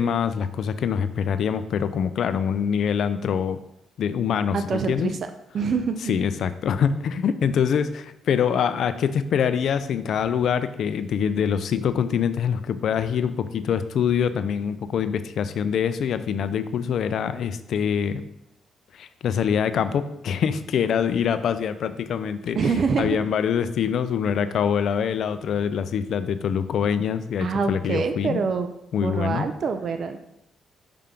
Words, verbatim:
las cosas que nos esperaríamos, pero como claro, en un nivel antro de humanos, ¿entiendes? Antrocentrista. Sí, exacto. Entonces, pero ¿a, a qué te esperarías en cada lugar que, de, de los cinco continentes en los que puedas ir? Un poquito de estudio, también un poco de investigación de eso, y al final del curso era este, la salida de campo, que, que era ir a pasear prácticamente. Habían varios destinos, uno era Cabo de la Vela, otro de las islas de Toluco Beñas, y a hecho Ah, fue la ok, que yo fui, pero muy por lo bueno. alto, pero